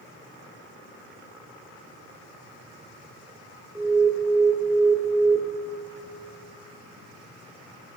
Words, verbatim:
(no speech)